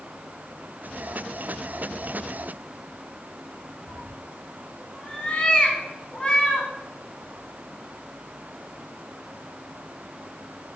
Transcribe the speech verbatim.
(no speech)